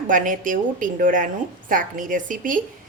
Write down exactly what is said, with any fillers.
બને તેવું ટીંડોળાનું શાકની રેસીપી